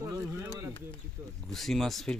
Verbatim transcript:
গুছি মাছ ফির